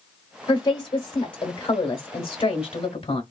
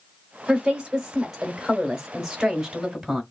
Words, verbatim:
Her face was set and colourless and strange to look upon.